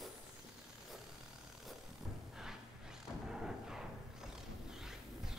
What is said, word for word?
(no speech)